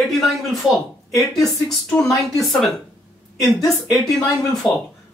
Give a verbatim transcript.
eighty-nine will fall. eighty-six to ninety-seven. In this eighty-nine will fall.